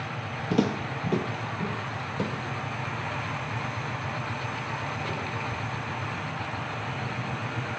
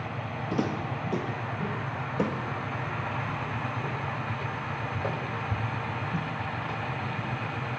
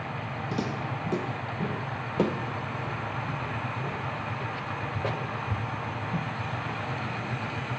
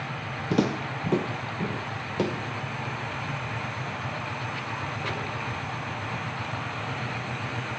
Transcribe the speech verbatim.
(no speech)